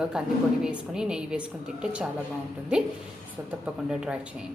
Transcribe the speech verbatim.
కంది పొడి వేసుకొని నెయ్యి వేసుకొని తింటే చాలా బాగుంటుంది. సో తప్పకుండా ట్రై చేయండి.